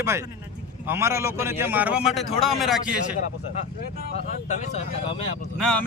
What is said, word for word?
ભાઈ અમારા લોકોને ત્યાં મારવા માટે થોડા અમે રાખીએ છીએ ના